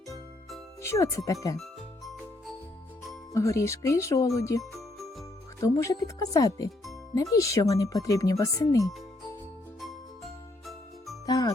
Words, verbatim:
Що це таке? Горішки і жолуді. Хто може підказати, навіщо вони потрібні восени? Так,